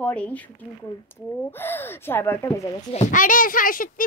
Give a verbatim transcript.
পরেই শুটিং করবো। সাড়ে বারোটা বেজে গেছে। আরে সাড়ে সাতটা